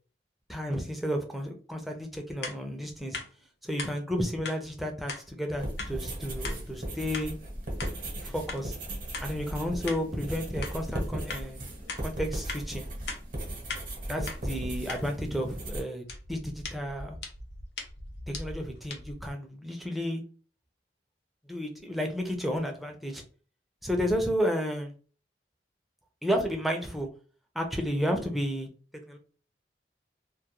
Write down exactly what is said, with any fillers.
times instead of con- constantly checking on, on these things. So you can group similar digital tasks together to, to, to stay focused. And then you can also prevent uh, constant con- uh, context switching. That's the advantage of uh, this digital technology of a team. You can literally do it, like make it your own advantage. So there's also um, you have to be mindful. Actually, you have to be techno-